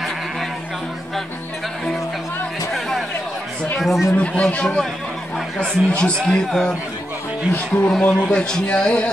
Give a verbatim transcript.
За правильную планшет космический этап, и штурман уточняет.